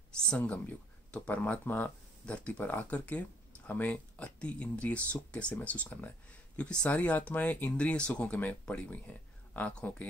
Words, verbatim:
संगम युग। तो परमात्मा धरती पर आकर के हमें अति इंद्रिय सुख कैसे महसूस करना है, क्योंकि सारी आत्माएं इंद्रिय सुखों के में पड़ी हुई हैं। आंखों के,